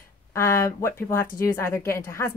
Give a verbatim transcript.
Uh, what people have to do is either get into hazmat